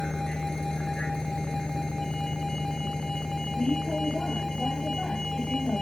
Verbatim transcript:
Please hold on while the bus is in motion.